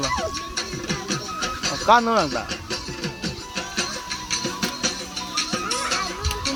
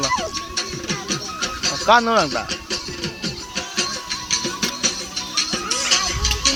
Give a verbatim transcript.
कान लागता